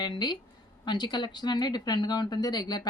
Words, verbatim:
అండి మంచి కలెక్షన్ అండి, డిఫరెంట్గా ఉంటుంది. రెగ్యులర్